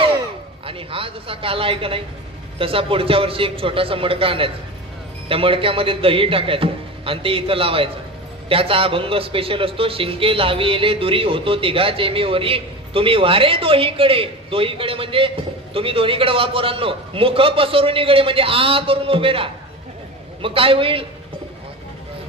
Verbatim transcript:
आणि हा जसा काला आहे का नाही तसा पुढच्या वर्षी एक छोटासा मडका आणायचा, त्या मडक्यामध्ये दही टाकायचं आणि ते इथं लावायचं. त्याचा अभंग स्पेशल असतो. शिंके लाविले दुरी होतो तिघा चेमीवरी तुम्ही वारे दोहीकडे. दोहीकडे म्हणजे तुम्ही दोन्हीकडे वा पोरांनो. मुख पसरून गडे म्हणजे आ करून उभे राहा. मग काय होईल?